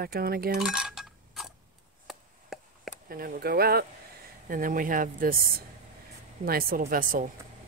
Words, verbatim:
Back on again. And it'll go out, and then we have this nice little vessel